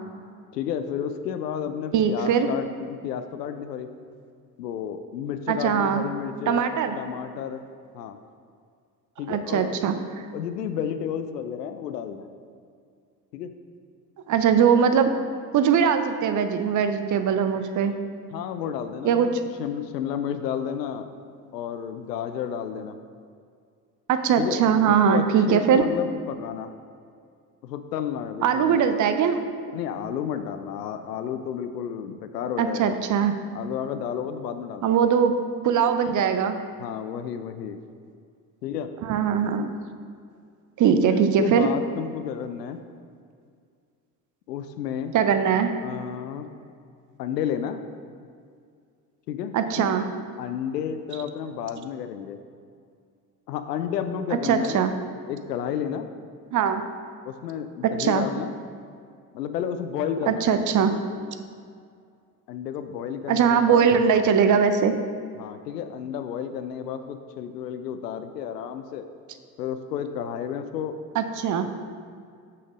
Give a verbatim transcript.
ठीक है, फिर उसके बाद अपने प्याज फिर काट प्याज तो काट ली, सॉरी वो मिर्च अच्छा हाँ टमाटर टमाटर हाँ ठीक है। अच्छा अच्छा और जितनी वेजिटेबल्स वगैरह है वो डाल दो, ठीक है। अच्छा जो मतलब कुछ भी डाल सकते हैं वेज वेजिटेबल हम उस पे? हाँ वो डाल देना, या कुछ शिम, शिमला मिर्च डाल देना और गाजर डाल देना। अच्छा अच्छा हाँ हाँ ठीक है। फिर मतलब पकाना, उसको तलना। आलू भी डलता है क्या? नहीं आलू मत डालना, आलू तो बिल्कुल बेकार हो जाएगा। अच्छा अच्छा आलू अगर डालोगे तो बाद में डालना, वो तो पुलाव बन जाएगा। हाँ वही वही ठीक है। हाँ हाँ हाँ ठीक है ठीक है। फिर बाद तुमको क्या करना है, उसमें क्या करना है? आ, अंडे लेना, ठीक है। अच्छा अंडे तो अपना बाद में करेंगे। हाँ अंडे अपनों क्या अच्छा करना है, अच्छा एक कढ़ाई लेना, हाँ उसमें दही अच्छा डालना, मतलब पहले उसे बॉईल करना अच्छा है, अच्छा अंडे को बॉईल अच्छा। करने के हाँ बाद। बॉइल्ड अंडा ही चलेगा वैसे। हाँ ठीक है, अंडा बॉईल करने के बाद उसको छिलके विलके उतार के आराम से फिर उसको एक कढ़ाई में उसको अच्छा